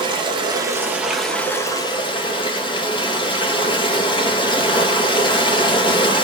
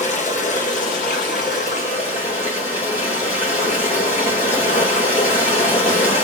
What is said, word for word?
(no speech)